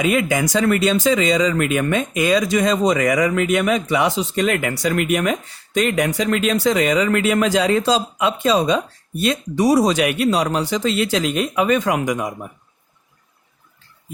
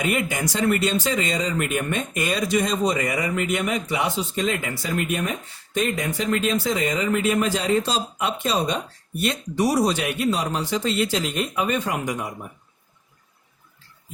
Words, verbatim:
ये denser medium से rarer medium में, एयर जो है वो रेयरर मीडियम है, ग्लास उसके लिए डेंसर मीडियम है। तो ये डेंसर मीडियम से रेयरर मीडियम में जा रही है, तो अब अब क्या होगा, ये दूर हो जाएगी नॉर्मल से, तो ये चली गई अवे फ्रॉम द नॉर्मल।